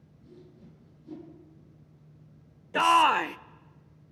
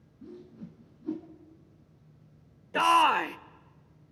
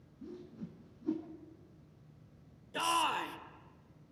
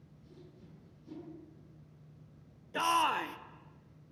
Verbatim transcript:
Die!